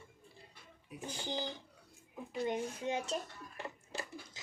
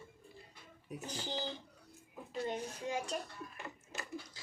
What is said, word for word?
বেশি একটু বেশি আছে।